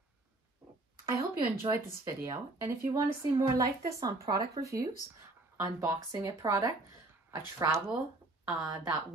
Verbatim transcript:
I hope you enjoyed this video, and if you want to see more like this on product reviews, unboxing a product, a travel uh, that